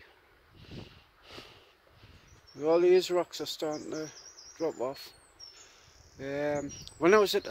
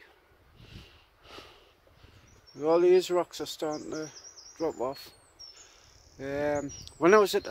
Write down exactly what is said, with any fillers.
All these rocks are starting to drop off. Um, when I was at